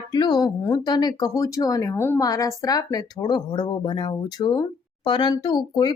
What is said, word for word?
આટલું હું તને કહું છું અને હું મારા શ્રાપને થોડો હળવો બનાવું છું, પરંતુ કોઈ